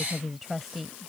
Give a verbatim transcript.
because he's a trustee.